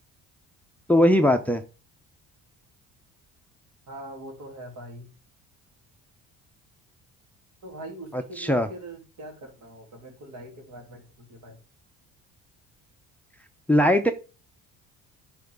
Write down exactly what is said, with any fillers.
तो वही बात है। हाँ वो तो है भाई। तो भाई उसी के लिए अच्छा। फिर क्या करना होगा मेरे को लाइट एनवायरनमेंट के लिए भाई? लाइट